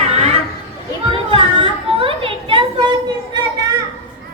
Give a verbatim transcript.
ఇప్పుడు